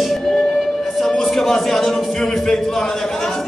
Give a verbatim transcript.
Essa música é baseada num filme feito lá na década de